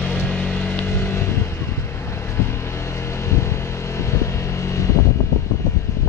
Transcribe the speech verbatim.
(no speech)